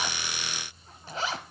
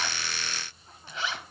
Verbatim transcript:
(no speech)